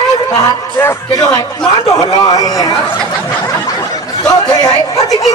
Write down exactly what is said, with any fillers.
Chết rồi, nó đồ lòi. Có thể hãy